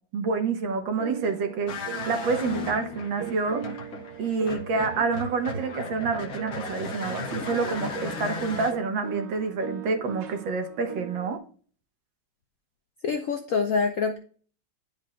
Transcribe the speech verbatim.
Buenísimo, como dices, de que la puedes invitar al gimnasio y que a, a lo mejor no tiene que hacer una rutina pesadísima o así, solo como estar juntas en un ambiente diferente, como que se despeje, ¿no? Sí, justo, o sea, creo